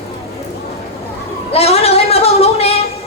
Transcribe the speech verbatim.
ไลออนเอ้ยมาเบิ่งลูกแน่